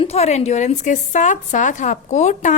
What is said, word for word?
length और endurance के साथ साथ आपको